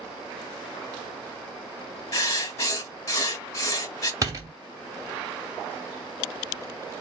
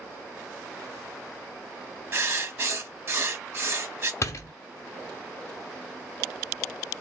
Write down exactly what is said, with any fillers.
(no speech)